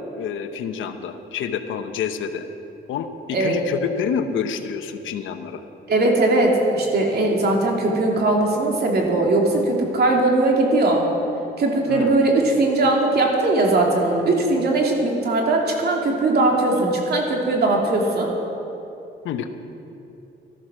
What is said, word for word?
Eee, fincanda, şeyde pardon cezvede. On ilk önce Evet. köpükleri mi bölüştürüyorsun fincanlara? Evet, evet. İşte en zaten köpüğün kalmasının sebebi o. Yoksa köpük kayboluyor gidiyor. Köpükleri Hımm. böyle üç fincanlık yaptın ya zaten onu. üç fincana eşit miktarda çıkan köpüğü dağıtıyorsun. Çıkan köpüğü dağıtıyorsun. Hı, bir